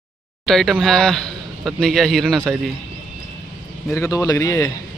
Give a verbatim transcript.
item है पत्नी क्या हिरन है शायद ही, मेरे को तो वो लग रही है